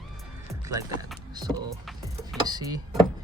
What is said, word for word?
like that. So if you see